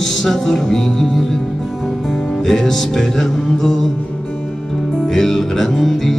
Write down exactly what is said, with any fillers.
a dormir esperando el gran día.